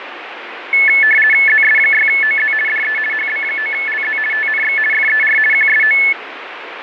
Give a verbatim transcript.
(no speech)